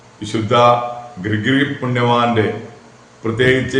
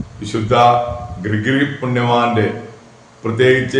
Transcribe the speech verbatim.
വിശുദ്ധ ഗ്രിഗറി പുണ്യവാന്റെ പ്രത്യേകിച്ച്